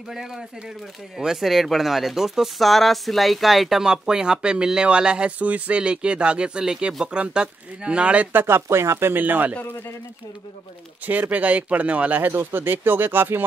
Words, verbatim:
बढ़ेगा वैसे रेट बढ़ते जाएगा, वैसे रेट बढ़ने वाले। दोस्तों सारा सिलाई का आइटम आपको यहाँ पे मिलने वाला है, सुई से लेके धागे से लेके बकरम तक नाड़े तक आपको यहाँ पे मिलने वाले। छह रुपए का एक पड़ने वाला है। दोस्तों देखते होगे काफी